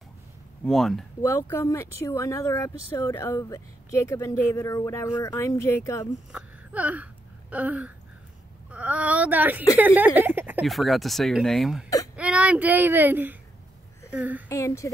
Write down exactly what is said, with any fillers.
One. Welcome to another episode of Jacob and David or whatever. I'm Jacob. Uh, uh, hold on. You forgot to say your name? And I'm David. Uh, and today